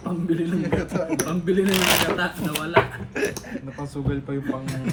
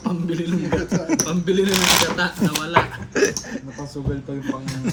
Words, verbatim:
Pambili ng gata. Pambili ng gata na wala. Napasugal pa yung pang...